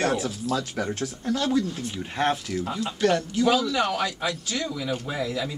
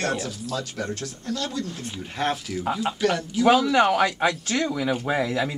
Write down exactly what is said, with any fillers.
That's a much better choice, and I wouldn't think you'd have to. You've been. You well, were... no, I, I do in a way. I mean.